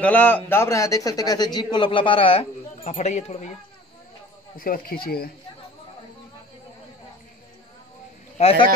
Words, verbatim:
गला दाब रहे हैं, देख सकते कैसे जीप को लपलपा रहा है। हाँ फटाइए थोड़ा भैया, उसके बाद खींचिएगा ऐसा।